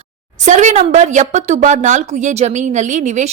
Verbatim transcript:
survey number ಎಪ್ಪತ್ತು bar ನಾಲ್ಕು A ಜಮೀನಿನಲ್ಲಿ ನಿವೇಶನ